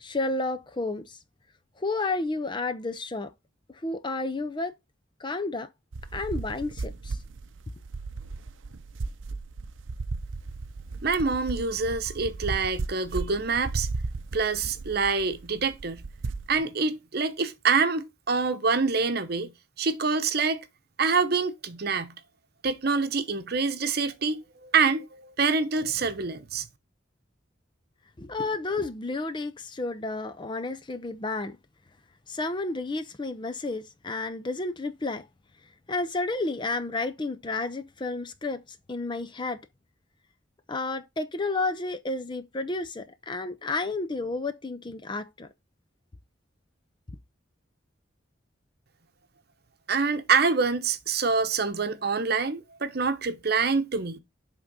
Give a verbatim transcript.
Sherlock Holmes. Who are you at the shop? Who are you with? Calm down. I'm buying chips. My mom uses it like uh, Google Maps plus lie detector. And it like if I'm uh, one lane away, she calls like I have been kidnapped. Technology increased safety and parental surveillance. Uh, those blue ticks should uh, honestly be banned. Someone reads my message and doesn't reply. And suddenly I'm writing tragic film scripts in my head. Uh, technology is the producer and I am the overthinking actor. And I once saw someone online but not replying to me.